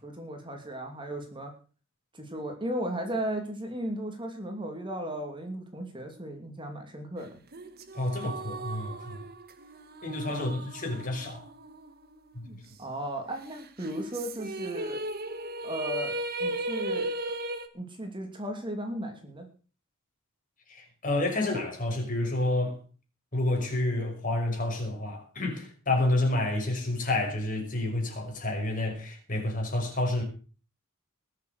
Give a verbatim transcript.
说中国超市啊，还有什么，就是我因为我还在就是印度超市门口遇到了我的印度同学，所以印象蛮深刻的。哦，这么酷，嗯，印度超市我去的比较少。哦，哎，那比如说就是，呃，你去你去就是超市一般会买什么呢？呃，要看是哪个超市，比如说，如果去华人超市的话，大部分都是买一些蔬菜，就是自己会炒的菜，因为在美国超超超市